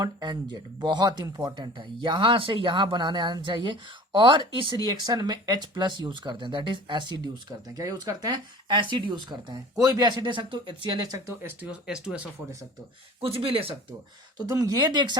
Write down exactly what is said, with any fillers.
N Z बहुत important है, यहां से यहां बनाने आना चाहिए। और इस रिएक्शन में H प्लस यूज करते हैं, दैट इज एसिड यूज करते हैं। क्या यूज करते हैं? एसिड यूज करते हैं। कोई भी एसिड ले सकते हो, एच सी एल ले सकते हो, H two S O four ले सकते हो, कुछ भी ले सकते हो। तो तुम ये देख सकते